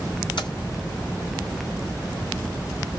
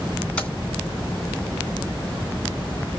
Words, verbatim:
(no speech)